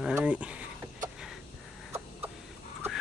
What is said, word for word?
All right.